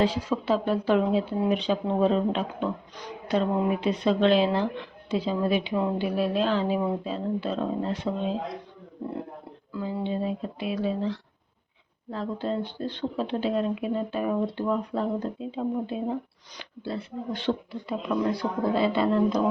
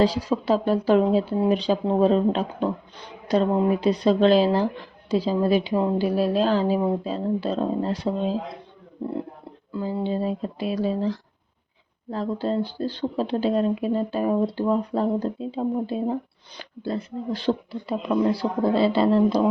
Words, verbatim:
तसेच फक्त आपल्याला तळून घेतो आणि मिरच्या आपण वरून टाकतो. तर मग मी ते सगळे ना त्याच्यामध्ये ठेवून दिलेले आणि मग त्यानंतर ना सगळे म्हणजे नाही का तेल आहे ना लागत ते सुकत होते, कारण की ना तव्यावरती वाफ लागत होती, त्यामुळे ते ना आपल्या सुकतं त्याप्रमाणे सुकत होते. त्यानंतर